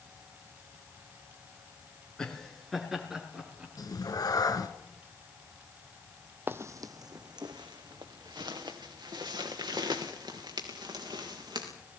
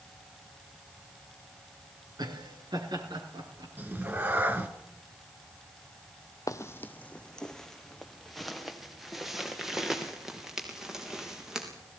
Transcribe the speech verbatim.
(no speech)